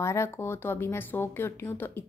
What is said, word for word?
बारह को तो अभी मैं सो के उठी हूँ तो